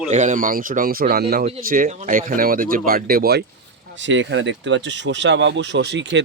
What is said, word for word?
এখানে মাংস টাংস রান্না হচ্ছে। এখানে আমাদের যে বার্থডে বয় সে এখানে দেখতে পাচ্ছ শশা বাবু শশী খেত